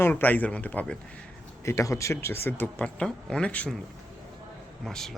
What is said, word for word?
প্রাইজের মধ্যে পাবেন। এটা হচ্ছে ড্রেসের দোপাট্টা, অনেক সুন্দর মাশাআল্লাহ।